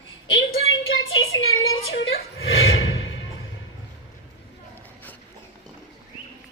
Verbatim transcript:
ఇంట్లో ఇంట్లో చేసిన అన్నం చూడు.